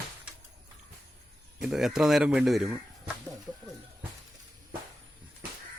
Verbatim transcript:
ഇത് എത്ര നേരം വേണ്ടി വരും?